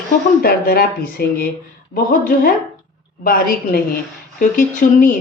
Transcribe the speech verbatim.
इसको हम दरदरा पीसेंगे, बहुत जो है बारीक नहीं, क्योंकि चुन्नी